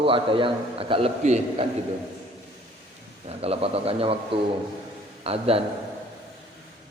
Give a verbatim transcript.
ada yang agak lebih kan gitu. Nah, kalau patokannya waktu azan